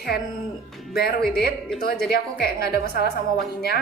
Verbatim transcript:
can bear with it gitu. Jadi aku kayak nggak ada masalah sama wanginya.